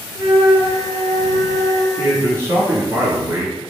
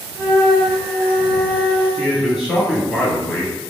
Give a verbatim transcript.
He had been stopping violently